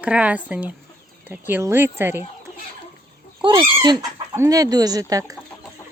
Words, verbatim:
Красені, такі лицарі. Курочки не дуже так